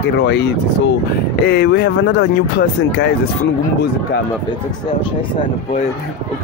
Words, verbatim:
So hey, we have another new person, guys. It's from Gumbuzi Kama. It's a boy.